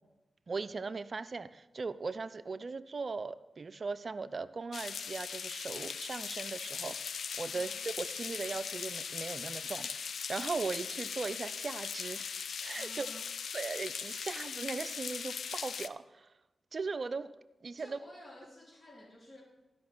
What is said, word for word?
我以前都没发现，就我上次我就是做，比如说像我的肱二肌啊，就是手上身的时候，我的对我心率的要求就没没有那么重，然后我一去做一下下肢，就对一下子那个心率就爆表，就是我都以前都。我有一次差点就是